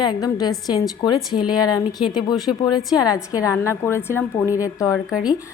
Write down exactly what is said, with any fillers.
একদম dress change করে ছেলে আর আমি খেতে বসে পড়েছি। আর আজকে রান্না করেছিলাম পনিরের তরকারি।